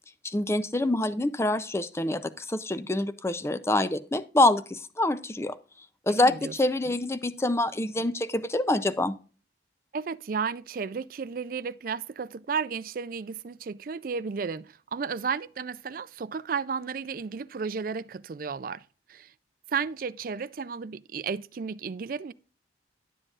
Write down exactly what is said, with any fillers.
Şimdi gençleri mahallenin karar süreçlerine ya da kısa süreli gönüllü projelere dahil etmek bağlılık hissini artırıyor. Öyle mi Özellikle çevreyle diyorsunuz? ilgili bir tema ilgilerini çekebilir mi acaba? Evet, yani çevre kirliliği ve plastik atıklar gençlerin ilgisini çekiyor diyebilirim. Ama özellikle mesela sokak hayvanları ile ilgili projelere katılıyorlar. Sence çevre temalı bir etkinlik ilgilerini